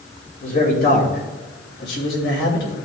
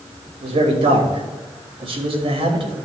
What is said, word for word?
It was very dark, but she was in the habit of